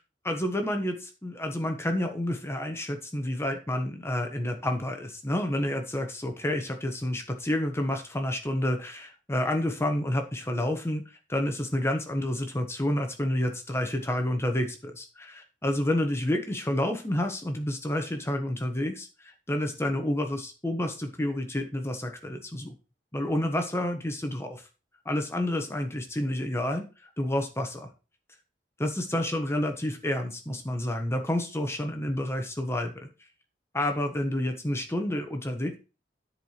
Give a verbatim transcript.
Also, wenn man jetzt also, man kann ja ungefähr einschätzen, wie weit man, äh, in der Pampa ist, ne? Und wenn du jetzt sagst: so, „Okay, ich habe jetzt einen Spaziergang gemacht von einer Stunde, äh, angefangen und habe mich verlaufen“, dann ist es eine ganz andere Situation, als wenn du jetzt drei vier Tage unterwegs bist. Also, wenn du dich wirklich verlaufen hast und du bist drei vier Tage unterwegs, dann ist deine oberes oberste Priorität, eine Wasserquelle zu suchen, weil ohne Wasser gehst du drauf. Alles andere ist eigentlich ziemlich egal. Du brauchst Wasser. Das ist dann schon relativ ernst, muss man sagen. Da kommst du auch schon in den Bereich Survival. Aber wenn du jetzt eine Stunde unterwegs